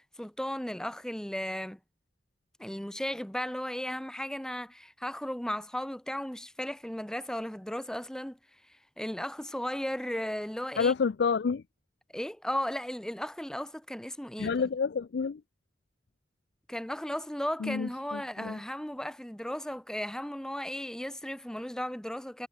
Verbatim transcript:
سلطان الاخ ال- المشاغب بقى، اللي هو ايه اهم حاجه انا هخرج مع اصحابي وبتاع، ومش فالح في المدرسه ولا في الدراسه اصلا. الاخ الصغير آه، اللي هو هذا ايه سلطان. ايه اه لا ال- الاخ الاوسط كان اسمه ايه؟ بقول لك ايه سلطان. كان الاخ الاوسط اللي هو كان مش هو فاكرة. همه بقى في الدراسه، وهمه ان هو ايه يصرف وملوش دعوه بالدراسه.